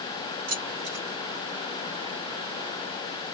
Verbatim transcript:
(no speech)